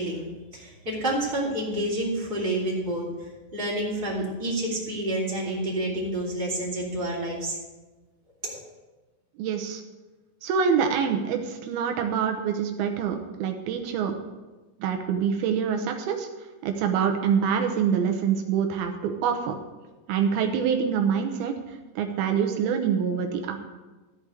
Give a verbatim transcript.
It comes from engaging fully with both, learning from each experience and integrating those lessons into our lives. Yes. So, in the end, it's not about which is better, like teacher, that would be failure or success. It's about embarrassing the lessons both have to offer and cultivating a mindset that values learning over the